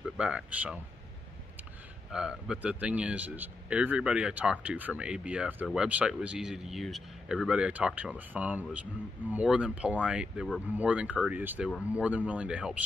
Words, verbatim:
it back. So, uh, but the thing is, is everybody I talked to from A B F, their website was easy to use. Everybody I talked to on the phone was m more than polite. They were more than courteous. They were more than willing to help